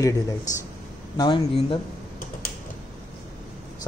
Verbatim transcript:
L E D lights. Now I am giving the